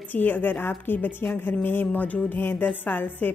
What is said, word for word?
बच्ची, अगर आपकी बच्चियां घर में मौजूद हैं दस साल से